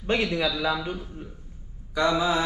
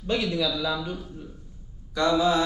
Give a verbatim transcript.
Bagi dengar dalam dulu. Kama